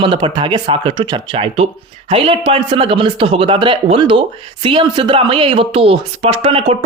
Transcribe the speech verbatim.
ಸಂಬಂಧಪಟ್ಟ ಹಾಗೆ ಸಾಕಷ್ಟು ಚರ್ಚೆ ಆಯಿತು. ಹೈಲೈಟ್ ಪಾಯಿಂಟ್ಸ್ ಅನ್ನು ಗಮನಿಸ್ತಾ ಹೋಗೋದಾದ್ರೆ, ಒಂದು, ಸಿಎಂ ಸಿದ್ದರಾಮಯ್ಯ ಇವತ್ತು ಸ್ಪಷ್ಟನೆ ಕೊಟ್ಟು